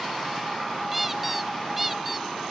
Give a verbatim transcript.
(no speech)